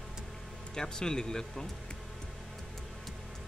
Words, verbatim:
caps में लिख लेता हूँ